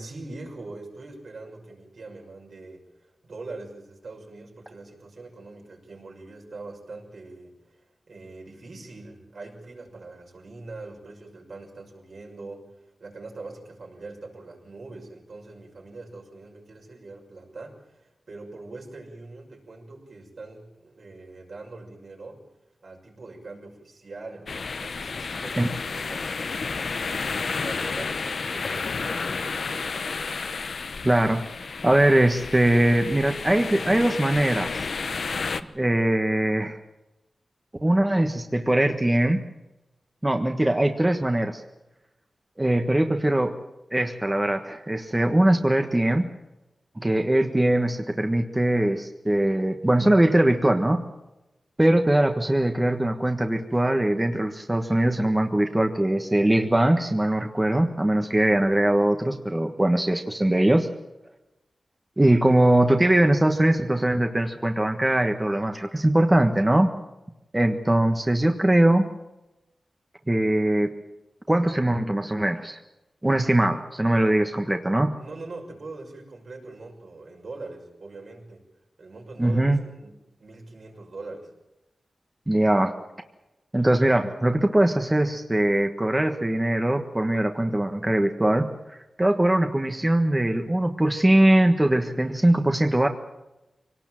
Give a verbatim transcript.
Sí, viejo, estoy esperando que mi tía me mande dólares desde Estados Unidos porque la situación económica aquí en Bolivia está bastante eh, difícil. Hay filas para la gasolina, los precios del pan están subiendo, la canasta básica familiar está por las nubes. Entonces mi familia de Estados Unidos me quiere hacer llegar plata, pero por Western Union te cuento que están eh, dando el dinero al tipo de cambio oficial. Claro. A ver, este, mira, hay, hay dos maneras. Eh, una es este, por R T M. No, mentira, hay tres maneras. Eh, pero yo prefiero esta, la verdad. Este, una es por R T M, que R T M este, te permite, este, bueno, es una billetera virtual, ¿no? Pero te da la posibilidad de crearte una cuenta virtual eh, dentro de los Estados Unidos en un banco virtual que es el Lead Bank, si mal no recuerdo, a menos que hayan agregado otros, pero bueno, sí es cuestión de ellos. Y como tu tía vive en Estados Unidos, entonces deben de tener su cuenta bancaria y todo lo demás, lo que es importante, ¿no? Entonces yo creo que... ¿Cuánto se monto más o menos? Un estimado, o sea, no me lo digas completo, ¿no? No, no, no, te puedo decir completo el monto en dólares, obviamente. El monto en dólares Ujú. son mil quinientos dólares. Ya. Entonces, mira, lo que tú puedes hacer es este, cobrar este dinero por medio de la cuenta bancaria virtual. Te va a cobrar una comisión del uno por ciento, del setenta y cinco por ciento, ¿va?